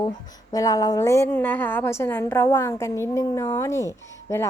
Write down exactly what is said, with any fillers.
เวลาเราเล่นนะคะเพราะฉะนั้นระวังกันนิดนึงเนาะนี่เวลา